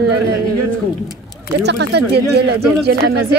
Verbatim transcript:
هي الثقافات ديال ديال ديال الامازيغ